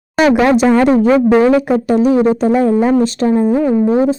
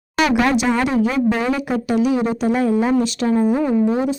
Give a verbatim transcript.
ಆಗ ಜಾರಿಗೆ ಬೇಳೆ ಕಟ್ಟಲ್ಲಿ ಇರುತ್ತಲ್ಲ ಎಲ್ಲ ಮಿಶ್ರಣನೂ ಮೂರು